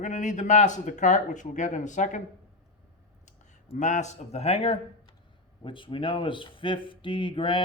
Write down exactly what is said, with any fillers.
We're going to need the mass of the cart, which we'll get in a second. Mass of the hanger, which we know is fifty grams.